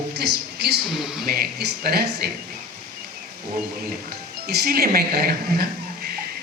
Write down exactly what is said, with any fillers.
किस किस रूप में, किस तरह से वो बोलने, इसीलिए मैं कह रहा हूँ ना